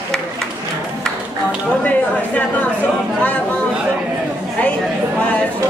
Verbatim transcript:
我们在忙什么？还要忙什么？哎，我。